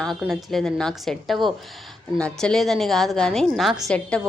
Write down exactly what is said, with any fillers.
నాకు నచ్చలేదని, నాకు సెట్ అవ్వవు, నచ్చలేదని కాదు కానీ నాకు సెట్ అవ్వవు.